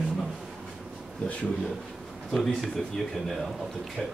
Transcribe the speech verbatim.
They'll show you. So this is the ear canal of the cat.